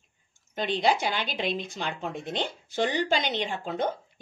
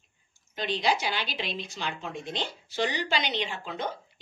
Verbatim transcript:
ನೋಡಿ ಈಗ ಚೆನ್ನಾಗಿ ಡ್ರೈ ಮಿಕ್ಸ್ ಮಾಡ್ಕೊಂಡಿದ್ದೀನಿ. ಸ್ವಲ್ಪನೇ ನೀರು ಹಾಕೊಂಡು